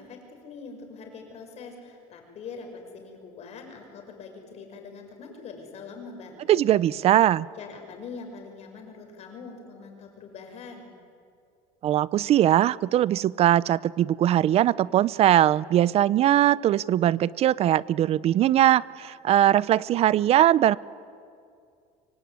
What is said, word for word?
efektif nih untuk menghargai proses, tapi refleksi mingguan atau berbagi cerita dengan teman juga bisa loh Itu membantu. juga bisa. Cara apa nih yang paling nyaman menurut kamu untuk memantau perubahan? Kalau aku sih ya, aku tuh lebih suka catat di buku harian atau ponsel. Biasanya tulis perubahan kecil kayak tidur lebih nyenyak, eh, refleksi harian bareng